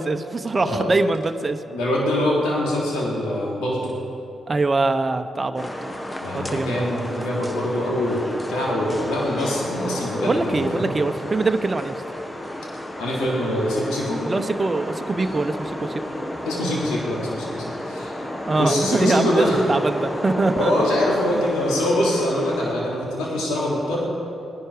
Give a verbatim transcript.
اسمه بصراحة دايما بنسى اسمه. ده الواد اللي هو بتاع مسلسل بالطو. ايوه بتاع بالطو. بقول لك ايه بقول لك ايه الفيلم ده بيتكلم عن ايه؟ عن فيلم سيكو سيكو اللي هو سيكو سيكو بيكو ولا اسمه سيكو سيكو؟ اسمه سيكو سيكو اه ايه يا عم الناس التعبان ده؟ هو مش عارف بس هو بص انا كنت داخل الصراحه